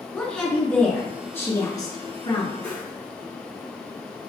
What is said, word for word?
"What have you there?" she asked, frowning.